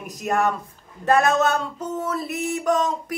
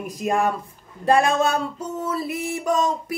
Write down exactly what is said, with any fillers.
Siyam, dalawampung libong